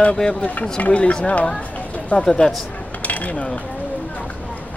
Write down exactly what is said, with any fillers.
I'll be able to pull some wheelies now. Not that that's, you know,